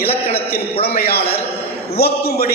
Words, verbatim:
இலக்கணத்தின் புலமையாளர் உவக்கும்படி